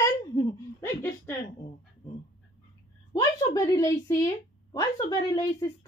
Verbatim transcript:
Like this then. Why so very lazy? Why so very lazy?